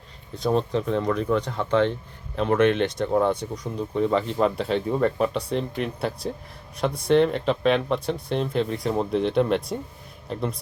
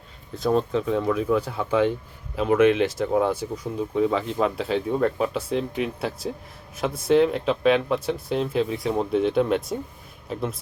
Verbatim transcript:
এই চমৎকার করে এমব্রয়ডারি করা আছে, হাতায় এমব্রয়ডারি লেসটা করা আছে খুব সুন্দর করে। বাকি পার্ট দেখাই দিব। ব্যাক পার্টটা সেম প্রিন্ট থাকছে, সাথে সেম একটা প্যান্ট পাচ্ছেন সেম ফেব্রিক্সের মধ্যে যেটা ম্যাচিং একদম